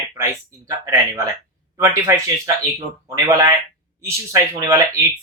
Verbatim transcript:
Price इनका रहने वाला है। पच्चीस शेयर्स का एक लॉट होने वाला है। इश्यू साइज होने वाला है आठ